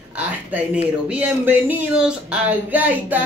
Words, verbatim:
hasta enero. Bienvenidos a Gaita